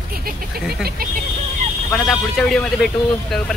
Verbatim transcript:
आपण आता पुढच्या व्हिडिओ मध्ये भेटू. तर